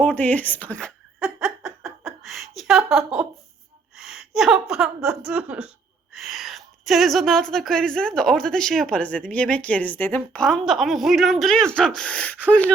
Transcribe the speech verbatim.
Orada yeriz bak. Ya of. Ya Panda dur. Televizyonun altına koyarız dedim de orada da şey yaparız dedim. Yemek yeriz dedim. Panda ama huylandırıyorsun. Huylandırıyorsun.